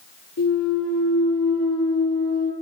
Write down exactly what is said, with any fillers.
(no speech)